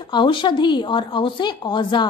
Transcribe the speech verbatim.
औषधि और औ से औजार।